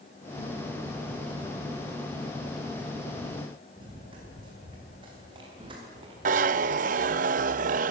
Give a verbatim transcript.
(no speech)